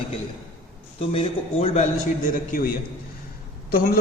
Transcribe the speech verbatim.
के लिए। तो मेरे को ओल्ड बैलेंस शीट दे रखी हुई है, तो हम लोग